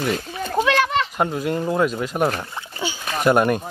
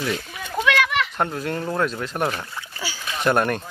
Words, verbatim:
सान्दुंजों लरायजोब्बाय सालाफ्रा जाला नै